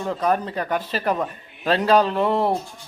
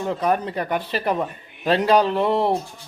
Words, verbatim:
కార్మిక కర్షక రంగాల్లో